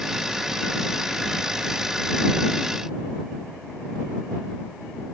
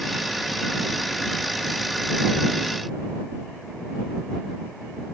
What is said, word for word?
(no speech)